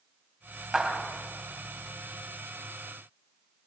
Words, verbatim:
(no speech)